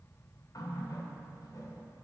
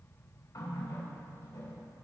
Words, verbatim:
(no speech)